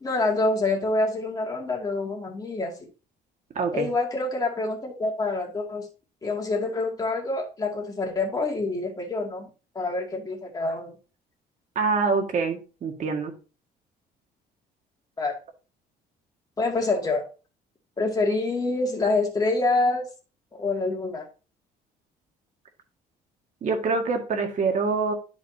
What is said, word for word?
No, las dos, o sea, yo te voy a hacer una ronda, luego vos a mí y así. Okay. E igual creo que la pregunta está para las dos. Digamos, si yo te pregunto algo, la contestaré vos y después yo, ¿no? Para ver qué piensa cada uno. Ah, ok, entiendo. Vale. Voy a empezar yo. ¿Preferís las estrellas o la luna? Yo creo que prefiero